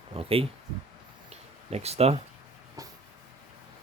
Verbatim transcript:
Okay? Next, ah.